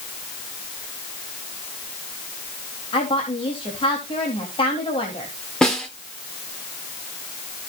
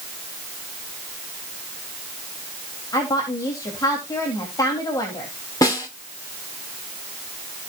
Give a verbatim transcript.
I bought and used your pile cure and have found it a wonder.